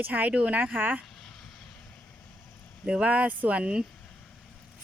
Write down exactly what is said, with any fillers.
ใช้ดูนะคะหรือว่าสวน